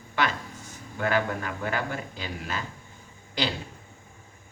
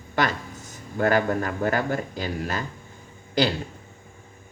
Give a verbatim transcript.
પાંચ બરાબરના બરાબર એનના એન.